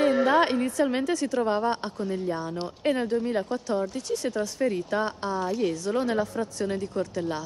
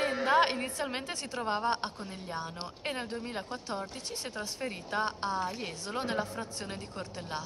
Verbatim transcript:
L'azienda inizialmente si trovava a Conegliano e nel duemilaquattordici si è trasferita a Jesolo nella frazione di Cortellate.